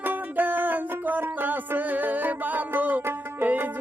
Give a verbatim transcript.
dance করতাছে ভালো এই